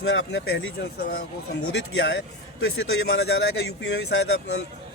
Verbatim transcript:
में आपने पहली जनसभा को संबोधित किया है, तो इससे तो ये माना जा रहा है कि यूपी में भी शायद